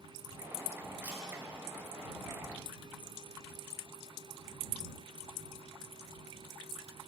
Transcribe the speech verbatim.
(no speech)